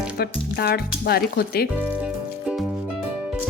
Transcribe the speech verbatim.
पट डाळ बारीक होते.